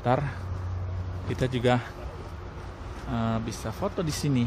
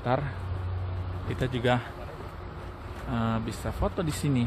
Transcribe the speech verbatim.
Ntar kita juga uh, bisa foto di sini.